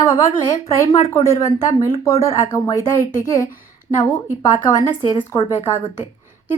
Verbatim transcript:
ನಾವು ಆವಾಗಲೇ fry ಮಾಡ್ಕೊಂಡಿರುವಂಥ milk powder ಹಾಗೂ ಮೈದಾ ಹಿಟ್ಟಿಗೆ ನಾವು ಈ ಪಾಕವನ್ನು ಸೇರಿಸ್ಕೊಳ್ಬೇಕಾಗುತ್ತೆ.